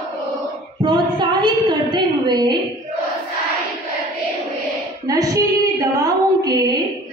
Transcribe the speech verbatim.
प्रोत्साहित करते हुए नशीली दवाओं के